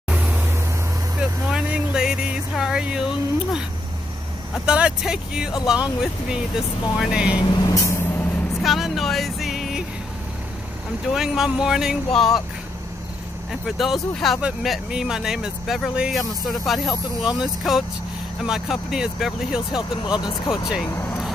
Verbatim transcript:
Good morning, ladies. How are you? I thought I'd take you along with me this morning. It's kind of noisy. I'm doing my morning walk. And for those who haven't met me, my name is Beverly. I'm a certified health and wellness coach, and my company is Beverly Hills Health and Wellness Coaching.